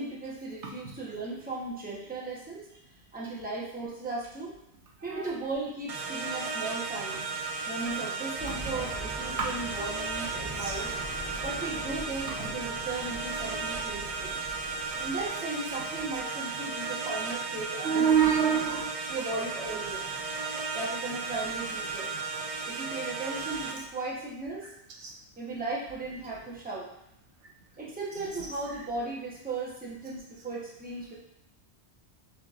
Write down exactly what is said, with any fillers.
because we refuse to learn from gentler lessons until life forces us to. Maybe the world keeps giving us small signs, moments of discomfort, confusion, warnings, advice, but we ignore them until we turn into something painful. In that sense, suffering might simply be the final stage of adaptation to avoid earlier, rather than a primary teacher. If we paid attention to these quiet signals, maybe life wouldn't have to shout. It's similar to how the body whispers symptoms before it screams with